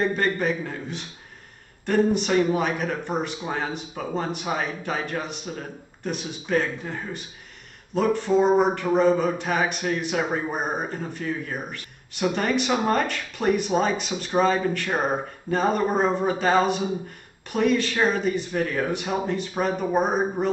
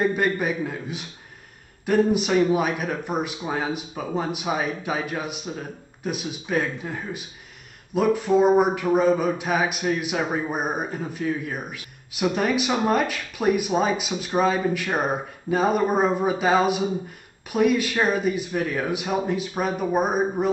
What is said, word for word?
Big, big, big news. Didn't seem like it at first glance, but once I digested it, this is big news. Look forward to robo-taxis everywhere in a few years. So thanks so much. Please like, subscribe, and share. Now that we're over a thousand, please share these videos. Help me spread the word. Really